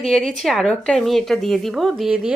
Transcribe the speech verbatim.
দিয়ে দিচ্ছি আরও একটা আমি এটা দিয়ে দিব, দিয়ে দিয়ে